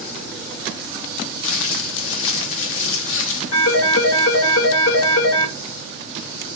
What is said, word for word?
(no speech)